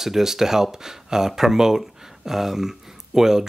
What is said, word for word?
It is to help uh, promote um, oil